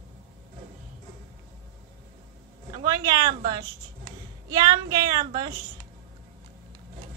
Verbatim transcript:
I'm going to get ambushed. Yeah, I'm getting ambushed.